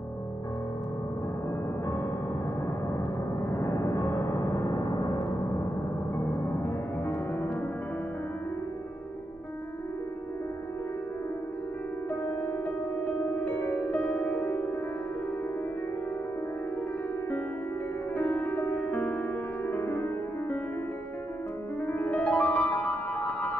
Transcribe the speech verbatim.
(no speech)